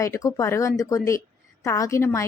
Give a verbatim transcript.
బయటకు పరుగందుకుంది. తాగిన మై